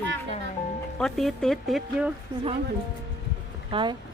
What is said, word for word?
โอ้ติดติดติดอยู่ห้องไป